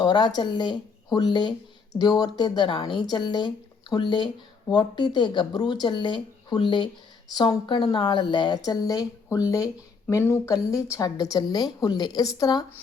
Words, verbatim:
ਸਹੁਰਾ ਚੱਲੇ ਹੁੱਲੇ, ਦਿਓਰ ਤੇ ਦਰਾਣੀ ਚੱਲੇ ਹੁੱਲੇ, ਵਹੁਟੀ ਤੇ ਗੱਭਰੂ ਚੱਲੇ ਹੁੱਲੇ, ਸੌਂਕਣ ਨਾਲ ਲੈ ਚੱਲੇ ਹੁੱਲੇ, ਮੈਨੂੰ ਕੱਲੀ ਛੱਡ ਚੱਲੇ ਹੁੱਲੇ। ਇਸ ਤਰ੍ਹਾਂ